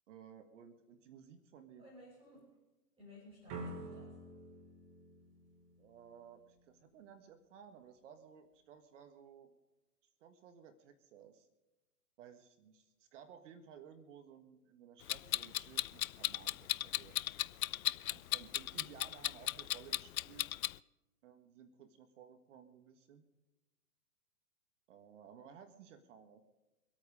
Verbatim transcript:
Äh, und und die Musik von In dem welchem in welchem Staat spielt das? äh, ich das hat man gar nicht erfahren, aber das war so ich glaube, es war so ich glaube, es war sogar Texas. Weiß ich nicht. Es gab auf jeden Fall irgendwo so 'n in so 'ner Stadt so 'n Kirchenkanal. Also und und Indianer haben auch 'ne Rolle gespielt, ähm, sind kurz mal vorgekommen so 'n bisschen. Äh, aber man hat's nicht erfahren.